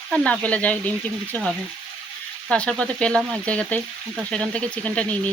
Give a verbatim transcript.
আর না পেলে যাই ডিম টিম কিছু হবে। তো আসার পথে পেলাম এক জায়গাতেই, তো সেখান থেকে চিকেনটা নিয়ে নিই।